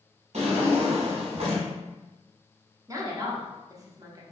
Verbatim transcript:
Not at all, Missus Munger.